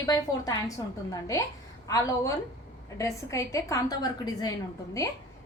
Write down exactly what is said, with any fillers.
Three by fourth hands ఉంటుందండి. All over డ్రెస్కి అయితే కాంతా వర్క్ డిజైన్ ఉంటుంది.